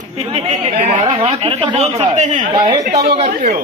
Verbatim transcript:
तुम्हारा हाथ अरे तो बोल सकते हैं, काहे इतना वो करते हो?